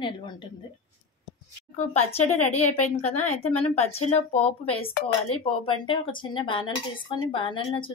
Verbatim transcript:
నిల్వ ఉంటుంది. పచ్చడి రెడీ అయిపోయింది కదా. అయితే మనం పచ్చడిలో పోపు వేసుకోవాలి. పోపు అంటే ఒక చిన్న బాణలు తీసుకొని బాణలను